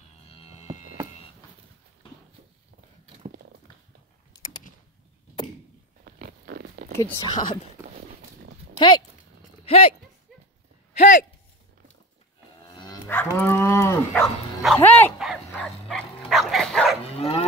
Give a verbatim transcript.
Good job. Hey! Hey! Hey! Hey!